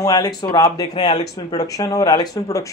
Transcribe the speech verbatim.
हूँ एलेक्स और आप देख रहे हैं एलेक्स फिल्म प्रोडक्शन और एलेक्स फिल्म प्रोडक्शन